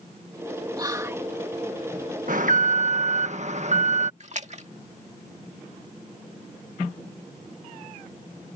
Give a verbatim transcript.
Why?